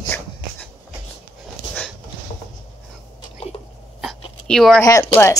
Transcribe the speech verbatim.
You are headless.